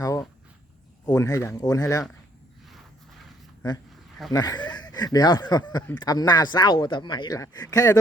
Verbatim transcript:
เขาโอนให้อย่างโอนให้แล้วฮะนะเดี๋ยวทำหน้าเศร้าทำไมล่ะแค่